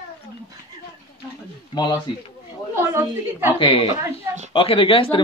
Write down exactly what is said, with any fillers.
Molosi. Oke. Oke deh guys.